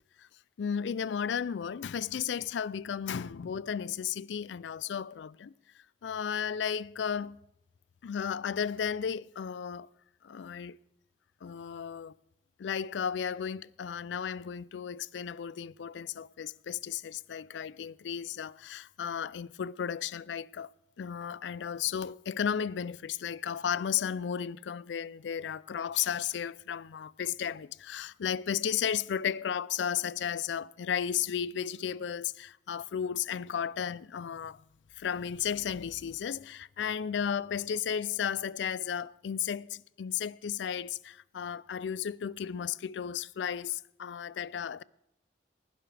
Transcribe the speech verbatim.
Mm, in the modern world, pesticides have become both a necessity and also a problem. Uh, like um, uh, other than the uh, uh, uh, like uh, we are going to, uh, now I'm going to explain about the importance of pes- pesticides, like uh, it increase uh, uh, in food production, like uh, uh, and also economic benefits, like uh, farmers earn more income when their uh, crops are saved from uh, pest damage. Like pesticides protect crops uh, such as uh, rice, wheat, vegetables, uh, fruits, and cotton uh, from insects and diseases. And uh, pesticides uh, such as uh, insect insecticides uh, are used to kill mosquitoes, flies uh, that are